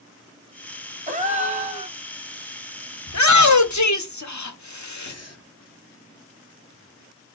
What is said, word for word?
Oh, jeez.